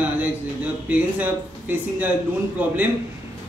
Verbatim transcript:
Like the parents are facing the loan problem,